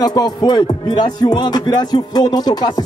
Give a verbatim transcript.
Qual foi? Virasse o ano, virasse o flow, não trocasse